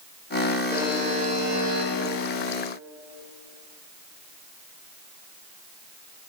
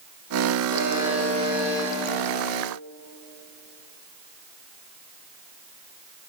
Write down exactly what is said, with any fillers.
(no speech)